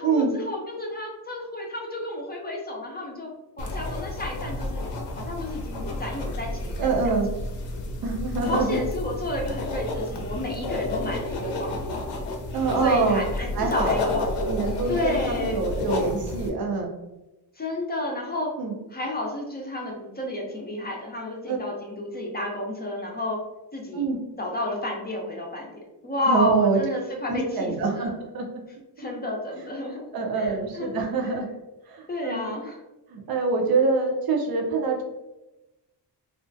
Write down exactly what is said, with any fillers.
过之后跟着他他回他们就跟我挥挥手，然后他们就往下走，那下一站就是好像就是吉普力站，因为我在前面这样子。好险是我做了一个很睿智的事情，我每一个人都买了一个包，所以还还至少还有对有有联系，嗯。真的，然后还好是就是他们真的也挺厉害的，他们就自己到京都，自己搭公车，然后自己找到了饭店，回到饭店。哇，我真的是快被气死了，真的真的。嗯嗯，是的。对呀。呃，我觉得确实碰到